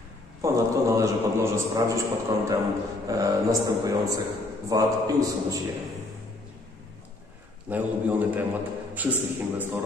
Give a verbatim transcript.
Ponadto należy podłoże sprawdzić pod kątem e, następujących wad i usunąć je. Najulubiony temat wszystkich inwestorów